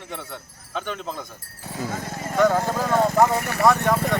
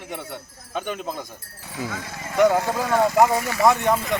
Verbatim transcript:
sir அடுத்த வண்டி பார்க்கலாம் சார் சார் அடுத்த நம்ம பார்க்க வந்து மாறி ஆமாம் சார்